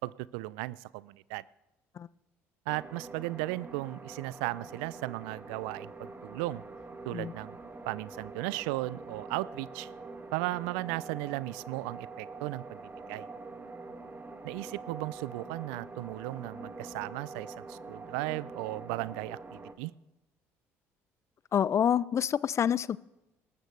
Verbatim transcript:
pagtutulungan sa komunidad. Ah, At mas maganda rin kung isinasama sila sa mga gawaing pagtulong tulad hmm. ng paminsang donasyon o outreach para maranasan nila mismo ang epekto ng pagbibigay. Naisip mo bang subukan na tumulong ng magkasama sa isang school drive o barangay activity? Oo, gusto ko sana sub